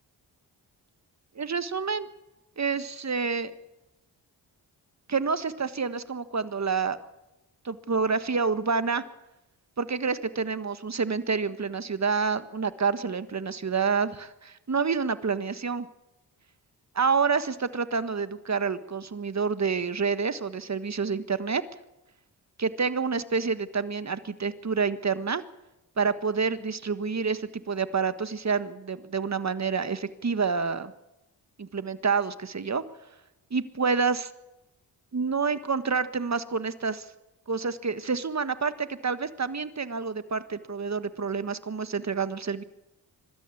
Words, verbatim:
En resumen, es eh, que no se está haciendo, es como cuando la topografía urbana, ¿por qué crees que tenemos un cementerio en plena ciudad, una cárcel en plena ciudad? No ha habido una planeación. Ahora se está tratando de educar al consumidor de redes o de servicios de Internet, que tenga una especie de también arquitectura interna para poder distribuir este tipo de aparatos y sean de, de una manera efectiva implementados, qué sé yo, y puedas no encontrarte más con estas cosas que se suman, aparte que tal vez también tenga algo de parte del proveedor de problemas, cómo está entregando el servicio.